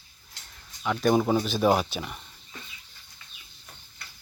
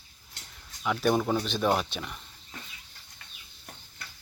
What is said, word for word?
আর তেমন কোনো কিছু দেওয়া হচ্ছে না।